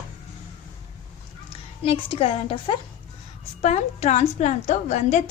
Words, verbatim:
next current affair, sperm ట్రాన్స్ప్లాంట్తో Vande